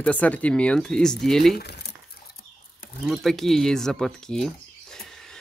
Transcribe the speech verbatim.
Ассортимент изделий. Вот такие есть западки.